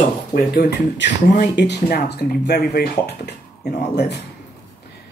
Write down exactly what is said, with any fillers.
So we're going to try it now. It's going to be very, very hot, but you know, I'll live.